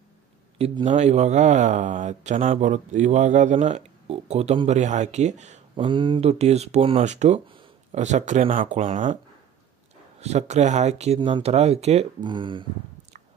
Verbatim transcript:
ಇದನ್ನ ಇವಾಗ ಚೆನ್ನಾಗಿ ಬರುತ್ತೆ. ಇವಾಗ ಅದನ್ನು ಕೊತ್ತಂಬರಿ ಹಾಕಿ ಒಂದು ಟೀ ಸ್ಪೂನಷ್ಟು ಸಕ್ಕರೆನ ಹಾಕ್ಕೊಳ್ಳೋಣ. ಸಕ್ಕರೆ ಹಾಕಿದ ನಂತರ ಅದಕ್ಕೆ